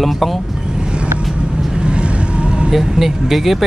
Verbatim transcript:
lempeng ya. Nih G G P